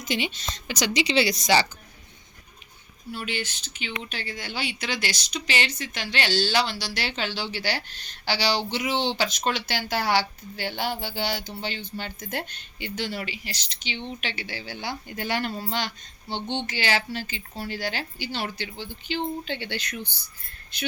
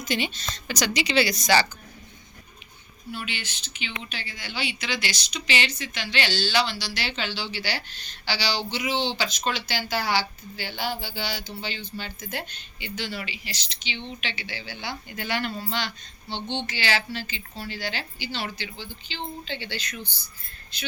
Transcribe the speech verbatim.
ಮಾಡ್ತೀನಿ. ಬಟ್ ಸದ್ಯಕ್ಕೆ ಇವಾಗ ಸಾಕು. ನೋಡಿ ಎಷ್ಟು ಕ್ಯೂಟ್ ಆಗಿದೆ ಅಲ್ವಾ. ಈ ಥರದ್ದು ಎಷ್ಟು ಪೇರ್ಸ್ ಇತ್ತಂದರೆ ಎಲ್ಲ ಒಂದೊಂದೇ ಕಳೆದೋಗಿದೆ. ಆಗ ಉಗುರು ಪರ್ಚ್ಕೊಳ್ಳುತ್ತೆ ಅಂತ ಹಾಕ್ತಿದ್ವಿ ಅಲ್ಲ, ಅವಾಗ ತುಂಬ ಯೂಸ್ ಮಾಡ್ತಿದ್ದೆ. ಇದು ನೋಡಿ ಎಷ್ಟು ಕ್ಯೂಟ್ ಆಗಿದೆ ಇವೆಲ್ಲ. ಇದೆಲ್ಲ ನಮ್ಮಮ್ಮ ಮಗುಗೆ ಆ್ಯಪ್ನಾಗ ಇಟ್ಕೊಂಡಿದ್ದಾರೆ. ಇದು ನೋಡ್ತಿರ್ಬೋದು, ಕ್ಯೂಟ್ ಆಗಿದೆ ಶೂಸ್. ಶೂ